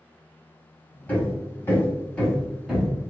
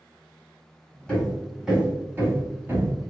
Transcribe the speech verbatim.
(no speech)